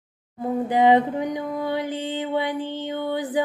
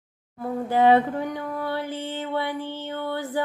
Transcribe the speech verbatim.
موږ د غرونو لیونیو